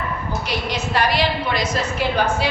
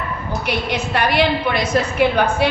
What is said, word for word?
Ok, está bien, por eso es que lo hacemos.